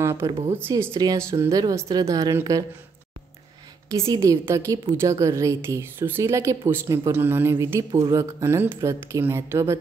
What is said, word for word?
वहाँ पर बहुत सी स्त्रियां सुंदर वस्त्र धारण कर किसी देवता की पूजा कर रही थी। सुशीला के पूछने पर उन्होंने विधि पूर्वक अनंत व्रत के महत्व बताया।